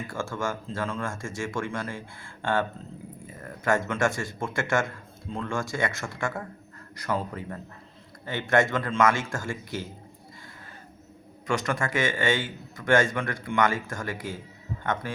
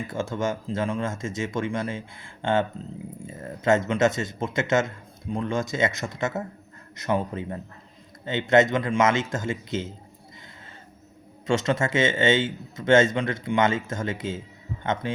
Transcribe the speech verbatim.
অথবা জনগণের হাতে যে পরিমাণে প্রাইজ বন্ড আছে প্রত্যেকটার মূল্য হচ্ছে একশত টাকা সমপরিমাণ। এই প্রাইজ বন্ডের মালিক তাহলে কে? প্রশ্ন থাকে এই প্রাইজ বন্ডের মালিক তাহলে কে? আপনি